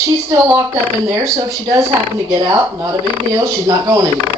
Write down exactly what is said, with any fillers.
She's still locked up in there, so if she does happen to get out, not a big deal. She's not going anywhere.